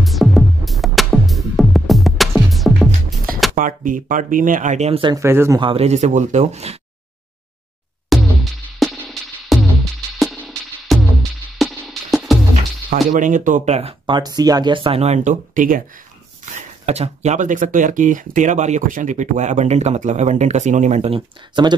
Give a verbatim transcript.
Part B part B में idioms and phrases, मुहावरे जिसे बोलते हो। आगे बढ़ेंगे तो पार्ट सी आ गया, साइनो एंटो, ठीक है। अच्छा, यहाँ पर देख सकते हो यार कि तेरह बार ये क्वेश्चन रिपीट हुआ है। अबंडेंट का मतलब, अबंडेंट का सिनोनिम एंटोनिम समझ